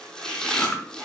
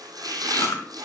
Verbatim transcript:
(no speech)